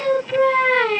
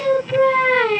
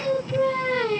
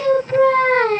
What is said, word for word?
(no speech)